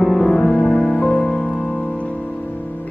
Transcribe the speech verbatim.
(no speech)